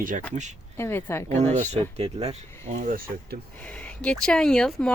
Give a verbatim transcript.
Evet arkadaşlar. Onu da sök dediler. Onu da söktüm. Geçen yıl